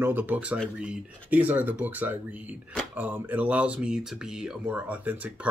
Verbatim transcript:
know the books I read. These are the books I read. Um, it allows me to be a more authentic part